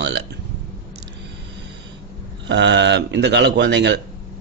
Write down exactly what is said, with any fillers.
அதில் இந்த கால குழந்தைங்கள்